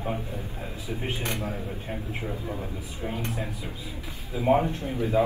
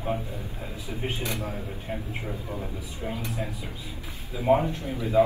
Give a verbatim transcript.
a sufficient amount of temperature as well as the strain sensors. The monitoring results